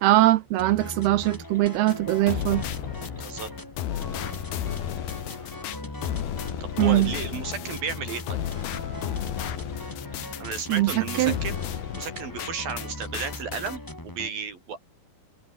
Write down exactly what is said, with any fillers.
اه لو عندك صداع وشربت كوباية قهوة تبقى زي الفل. بالظبط. طب هو مم. ليه المسكن بيعمل ايه طيب؟ انا سمعت ان المسكن المسكن المسكن بيخش على مستقبلات الألم وبي